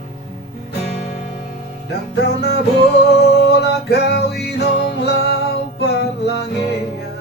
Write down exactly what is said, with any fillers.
Nang taon na bola kau inong lau parlangea